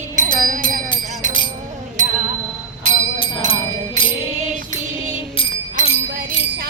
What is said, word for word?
अवतार देशी अंबरीशा